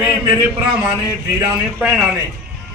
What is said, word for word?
ਮੇਰੇ ਭਰਾਵਾਂ ਨੇ, ਵੀਰਾਂ ਨੇ, ਭੈਣਾਂ ਨੇ